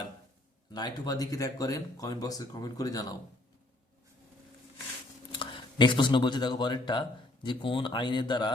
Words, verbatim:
Night উপাধি কি ত্যাগ করেন? কমেন্ট বক্সে কমেন্ট করে জানাও। নেক্সট প্রশ্ন বলছে, দেখো পরেরটা, যে কোন আইনের দ্বারা